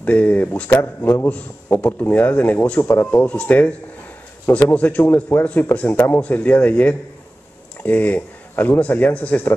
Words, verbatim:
de buscar nuevas oportunidades de negocio para todos ustedes. Nos hemos hecho un esfuerzo y presentamos el día de ayer eh, algunas alianzas estratégicas